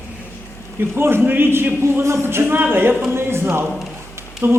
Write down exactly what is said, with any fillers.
І кожну річ, яку вона починала, я про неї знав. Тому